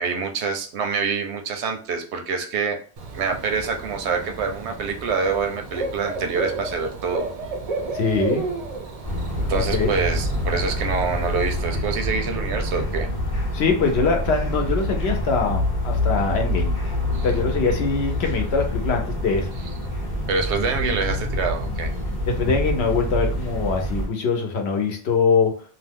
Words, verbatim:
hay muchas, no me vi muchas antes, porque es que me da pereza como saber que para ver una película debo verme películas anteriores para saber todo. Sí, Entonces, ok. pues, por eso es que no, no lo he visto. ¿Es como si seguís el universo o qué? Sí, pues yo, la, o sea, no, yo lo seguí hasta, hasta Endgame. O sea, yo lo seguí así que me vi todas las películas antes de eso. Pero después de alguien lo dejaste tirado, ok. Después de Endgame no he vuelto a ver como así juicioso, o sea, no he visto